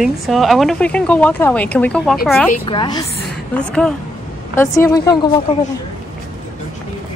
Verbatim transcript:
So I wonder if we can go walk that way. Can we go walk it's around? It's fake grass. Let's go. Let's see if we can go walk over there.